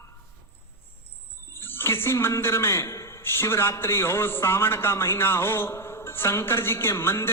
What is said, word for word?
किसी मंदिर में शिवरात्रि हो, सावन का महीना हो, शंकर जी के मंदिर